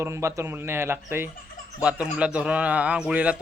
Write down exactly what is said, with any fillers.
धरून बाथरूमला न्यायला लागतंय. बाथरूमला धरून आंघोळीला